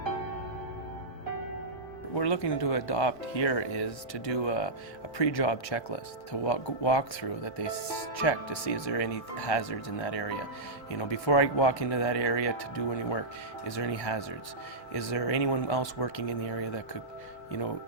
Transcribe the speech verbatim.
We're looking to adopt here is to do a, a pre-job checklist, to walk, walk through that they check to see is there any hazards in that area. You know, before I walk into that area to do any work, is there any hazards? Is there anyone else working in the area that could, you know,